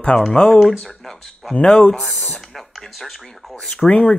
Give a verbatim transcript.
Power mode. Insert notes. Notes. Note. Insert screen recording. Screen recording.